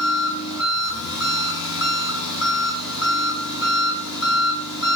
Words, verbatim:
(no speech)